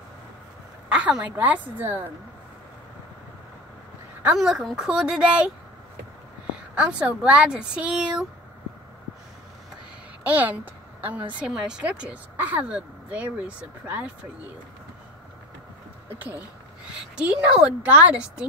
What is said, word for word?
I have my glasses on. I'm looking cool today. I'm so glad to see you. And I'm going to say my scriptures. I have a very surprise for you. Okay. Do you know what God is thinking?